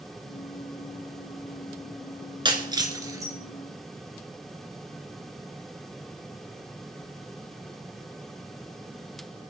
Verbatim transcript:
(no speech)